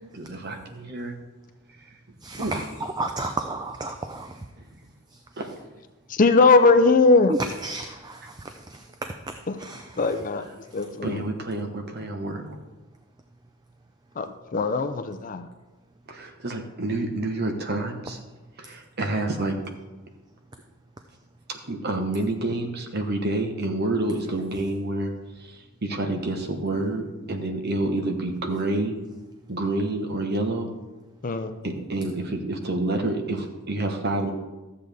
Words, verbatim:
deliver here. I'll talk low, I'll talk low. She's over here. Like that. Oh yeah, we play. We're playing Word. Oh, Word? What is that? It's like New New York Times. It has like uh, mini games every day, and Wordle is the game where you try to guess a word, and then it'll either be gray, green, or yellow. Mm. And, and if it, if the letter, if you have five